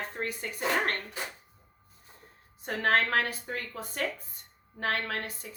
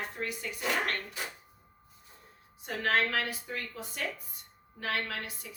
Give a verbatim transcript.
three, six, and nine. So nine minus three equals six. nine minus six